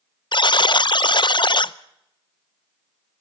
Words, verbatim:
(no speech)